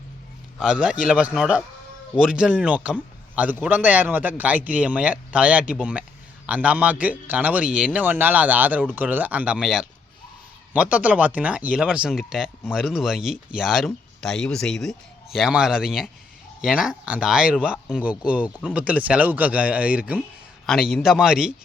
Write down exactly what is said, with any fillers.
அதுதான் இலவசனோட ஒரிஜினல் நோக்கம். அது கூட தான் யாருன்னு பார்த்தா காயத்ரி அம்மையார், தலையாட்டி பொம்மை. அந்த அம்மாவுக்கு கணவர் என்ன பண்ணாலும் அதை ஆதரவு கொடுக்கறது அந்த அம்மையார். மொத்தத்தில் பார்த்தீங்கன்னா இளவரசன்கிட்ட மருந்து வாங்கி யாரும் தயவு செய்து ஏமாறாதீங்க. ஏன்னா அந்த ஆயிரம் ரூபா உங்கள் குடும்பத்தில் செலவுக்காக இருக்கும். ஆனால் இந்த மாதிரி